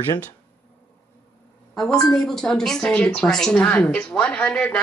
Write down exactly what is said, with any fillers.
Urgent? I wasn't able to understand the question I heard. Is one hundred